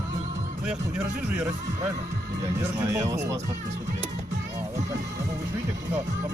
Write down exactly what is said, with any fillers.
Ну, ну я кто, не рожден же я России, правильно? Я не, не знаю, я у вас паспорт не смотрел. А, вот так, ну вы же видите, куда...